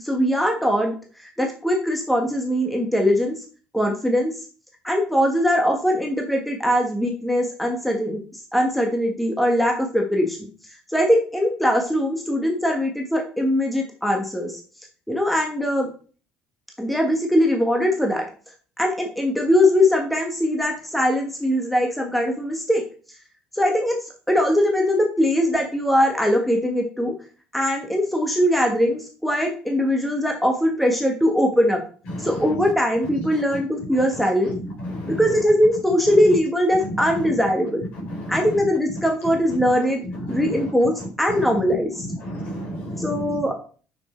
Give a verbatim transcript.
So we are taught that quick responses mean intelligence, confidence, and pauses are often interpreted as weakness, uncertain, uncertainty, or lack of preparation. So I think in classroom, students are waited for immediate answers, you know, and uh, they are basically rewarded for that. And in interviews, we sometimes see that silence feels like some kind of a mistake. So I think it's it also depends on the place that you are allocating it to. And in social gatherings, quiet individuals are often pressured to open up. So over time, people learn to fear silence because it has been socially labeled as undesirable. I think that the discomfort is learned, reinforced, and normalized. So